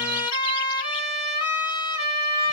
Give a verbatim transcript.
(no speech)